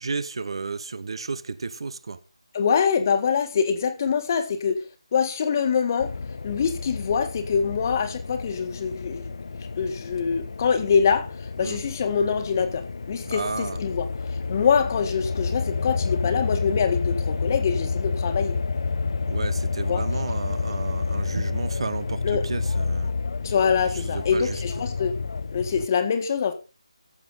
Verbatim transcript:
sur, heu, sur des choses qui étaient fausses, quoi. Ouais, bah, voilà, c'est exactement ça. C'est que, toi, sur le moment, lui, ce qu'il voit, c'est que moi, à chaque fois que je je je je quand il est là, bah, je Mmh. suis sur mon ordinateur. Lui, c'est c'est ce Ah! qu'il voit. Moi, quand je ce que je vois, c'est que quand il est pas là, moi, je me mets avec d'autres collègues et j'essaie de travailler. Ouais, c'était Tu vois? vraiment un un un jugement fait à Le l'emporte-pièce, heu, voilà, quelque c'est chose de ça et pas donc c'est juste, je quoi. pense que, heu, c'est c'est la même chose en